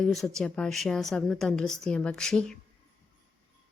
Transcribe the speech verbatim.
ਸੱਚਾ ਪਾਤਸ਼ਾਹ ਸਭ ਨੂੰ ਤੰਦਰੁਸਤੀਆਂ ਬਖਸ਼ੇ।